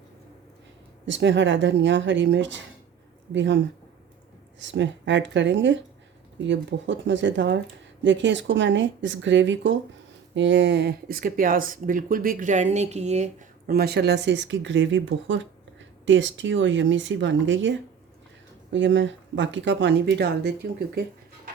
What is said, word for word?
इसमें हरा धनिया, हरी मिर्च भी हम इसमें ऐड करेंगे। ये बहुत मज़ेदार, देखिए इसको मैंने इस ग्रेवी को ए, इसके प्याज बिल्कुल भी ग्राइंड नहीं किए और माशाल्लाह से इसकी ग्रेवी बहुत टेस्टी और यमी सी बन गई है। और ये मैं बाकी का पानी भी डाल देती हूँ क्योंकि